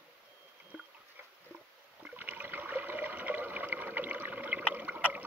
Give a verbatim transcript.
(no speech)